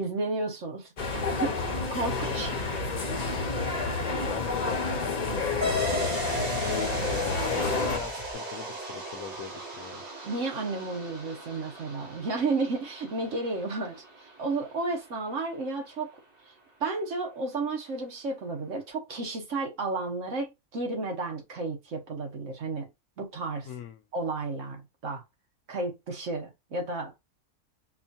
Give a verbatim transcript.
İzleniyorsunuz. Korkunç. Niye annem onu izlesin mesela? Yani ne gereği var? O, o esnalar ya çok... Bence o zaman şöyle bir şey yapılabilir. Çok kişisel alanlara girmeden kayıt yapılabilir. Hani bu tarz hmm. olaylarda kayıt dışı ya da